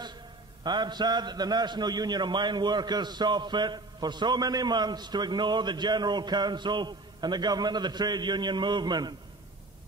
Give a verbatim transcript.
I am sad that the National Union of Mine Workers saw fit for so many months to ignore the General Council and the government of the trade union movement.